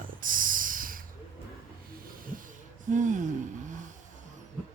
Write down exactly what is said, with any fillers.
Hmm.